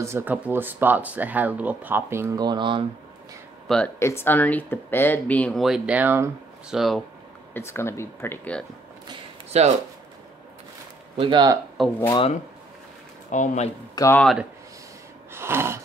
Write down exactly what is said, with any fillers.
There's a couple of spots that had a little popping going on, but it's underneath the bed being weighed down, so it's gonna be pretty good. So we got a one. Oh my god.